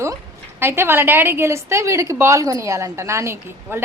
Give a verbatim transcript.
అయితే వాళ్ళ డాడీ గెలిస్తే వీడికి బాల్ కొనియాలంట నానికి. వాళ్ళ